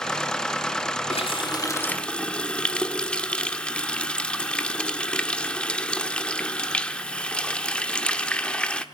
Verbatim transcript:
(no speech)